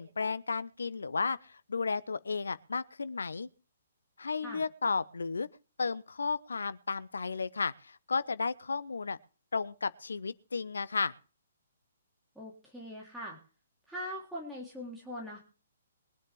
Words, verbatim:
ลี่ยนแปลงการกินหรือว่าดูแลตัวเองอะมากขึ้นไหมให้ค่ะเลือกตอบหรือเติมข้อความตามใจเลยค่ะก็จะได้ข้อมูลอะตรงกับชีวิตจริงอะค่ะ โอเคค่ะถ้าคนในชุมชนนะ